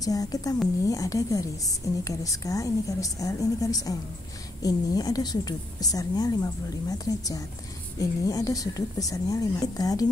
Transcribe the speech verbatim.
Ya, kita ini ada garis, ini garis K, ini garis L, ini garis M. Ini ada sudut besarnya lima puluh lima derajat. Ini ada sudut besarnya lima. Kita